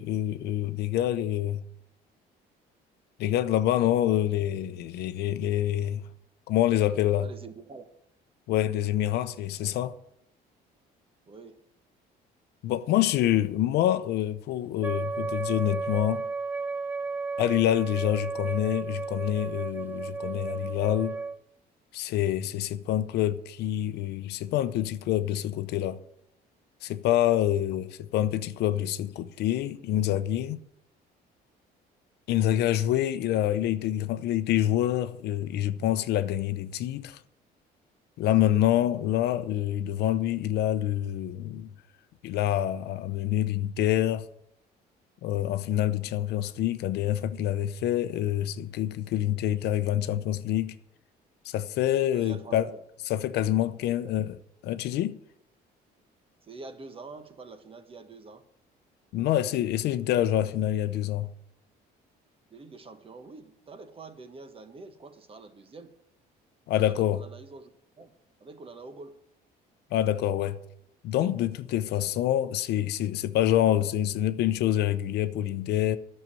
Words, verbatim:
Euh, euh, les gars, euh, les gars de là-bas, non, euh, les, les, les, les- comment on les appelle Ah, là? les Émirats. Ouais, des Émirats, c'est, c'est ça. Oui. Bon, moi, je, moi, euh, pour, euh, pour te dire honnêtement, Al Hilal, déjà, je connais, je connais, euh, je connais Al Hilal. C'est, c'est, c'est pas un club qui, euh, c'est pas un petit club de ce côté-là. C'est pas, euh, c'est pas un petit club de ce côté. Inzaghi, Inzaghi a joué, il a, il a été grand, il a été joueur, euh, et je pense qu'il a gagné des titres. Là maintenant, là, euh, devant lui, il a le, il a amené l'Inter euh, en finale de Champions League. La dernière fois qu'il avait fait, euh, c'est que, que, que l'Inter était arrivé en Champions League. Ça fait, C'est il y a euh, trois ans. qua- ça fait quasiment quinze, euh, hein, tu dis? C'est il y a deux ans. Tu parles de la finale d'il y a deux ans. Non, et c'est, et c'est l'Inter a joué la finale il y a deux ans. De Ligue des Champions, oui. Dans les trois dernières années, je crois que ce sera la deuxième. Ah, Avec d'accord. Onana, ils ont joué avec Onana au goal. Ah, d'accord, ouais. Donc, de toutes les façons, c'est, c'est, c'est pas genre, c'est- ce n'est pas une chose irrégulière pour l'Inter.